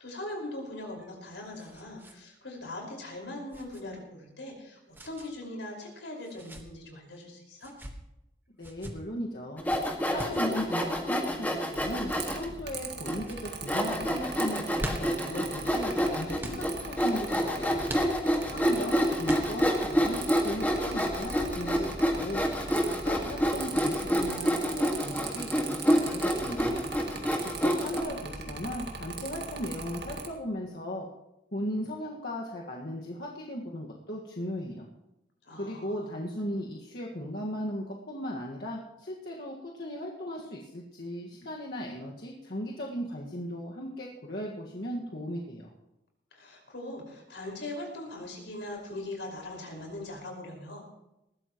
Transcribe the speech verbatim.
또 사회운동 분야가 워낙 다양하잖아. 그래서 나한테 잘 맞는 분야를 고를 때 어떤 기준이나 체크해야 될 점이 있는지 좀 알려줄 수 있어? 네, 물론이죠. 평소에 본인께서 단체 활동 내용을 살펴보면서 본인 성향과 잘 맞는지 확인해 보는 것도 중요해요. 그리고 아, 단순히 이슈에 공감하는 것뿐만 아니라 실제로 꾸준히 활동할 수 있을지 시간이나 에너지, 장기적인 관심도 함께 고려해 보시면 도움이 돼요. 그럼 단체 활동 방식이나 분위기가 나랑 잘 맞는지 알아보려면